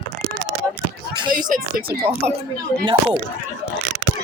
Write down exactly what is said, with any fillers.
I thought you said six o'clock. No.